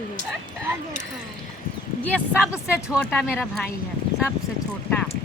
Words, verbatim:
ये सबसे छोटा मेरा भाई है, सबसे छोटा।